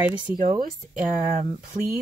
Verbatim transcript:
Privacy goes, um, please